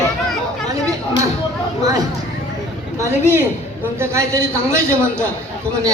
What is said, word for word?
माझे बी माझे बी तुमचं काहीतरी चांगलंच आहे म्हणतं तुम्ही